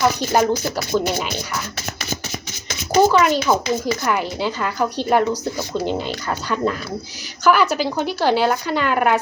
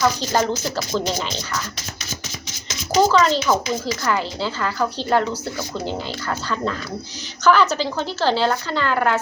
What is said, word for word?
เขาคิดและรู้สึกกับคุณยังไงคะคู่กรณีของคุณคือใครนะคะเขาคิดและรู้สึกกับคุณยังไงคะธาตุน้ำเขาอาจจะเป็นคนที่เกิดในลัคนารา